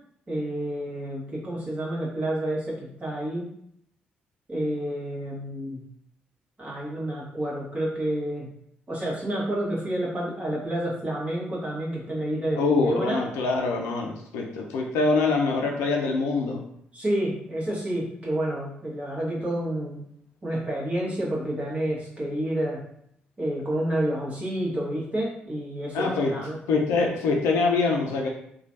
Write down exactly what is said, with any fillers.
eh, que cómo se llama la playa esa que está ahí. Eh, ay, no me acuerdo, creo que, o sea, sí me acuerdo que fui a la, par- a la playa Flamenco también, que está en la isla de Uh, no, Fuliora. claro, no. Fuiste, fuiste a una de las mejores playas del mundo. Sí, eso sí, que bueno, la verdad que todo un- una experiencia porque tenés que ir eh, con un avioncito, ¿viste? Y eso, Ah, la fuiste, verdad. fuiste, fuiste en avión, o sea que